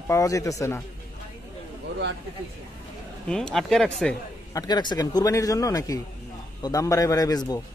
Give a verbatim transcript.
পাওয়া যাইতেছে না। হুম আটকে রাখছে, আটকে রাখছে কেন? কুরবানির জন্য নাকি? ও দাম বাড়াই বাড়াই বেচবো।